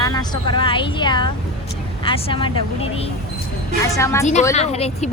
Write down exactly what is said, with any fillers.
નાસ્તો કરવા આવી ગયા આશામાં ઢબુડી આશામાં